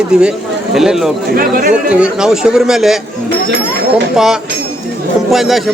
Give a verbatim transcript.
ಇದ್ದೀವಿ, ಎಲ್ಲೆಲ್ಲಿ ಹೋಗ್ತೀವಿ ಹೋಗ್ತೀವಿ ನಾವು ಶಬರಿಮಲೆ, ಪಂಪ, ಪಂಪದಿಂದ